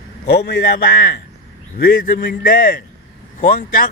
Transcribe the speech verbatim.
omega ba, vitamin D, khoáng chất,